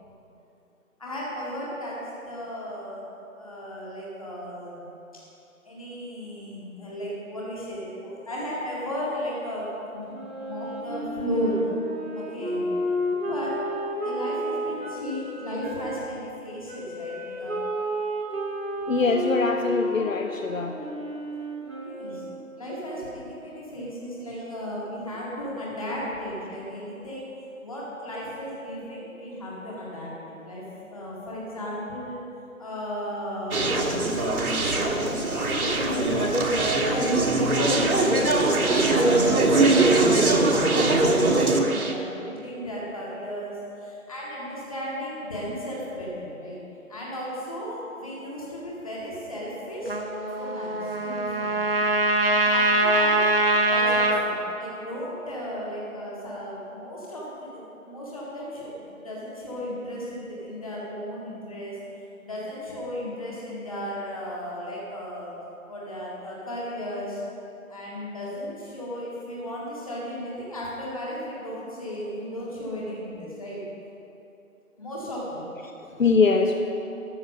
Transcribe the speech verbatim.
I have never touched the uh, like uh, any uh, like what we say. I have ever like uh, mopped the floor. Okay, but the life has been changed. Life has many phases, right, Nikita? Yes, you are absolutely right, Shiva. Yes, life has many many phases. Like uh, we have to adapt it. Like anything, what life is giving, we have to adapt it. Like uh, for example, uh, like people building their careers and understanding themselves better, right? And also, we used to be very selfish for months, to be frank. After that, we become possessive. Like don't uh, like uh, so most of the most of them show, doesn't show interest in the, in their own interest, doesn't show interest in their uh, like uh, what their uh, careers, and doesn't show if we want to study anything after marriage we don't say we don't show any interest, right? Most of them. Yes,